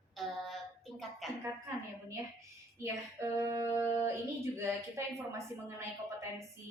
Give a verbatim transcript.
uh, tingkatkan. Tingkatkan ya Bun ya. Iya, uh, ini juga kita informasi mengenai kompetensi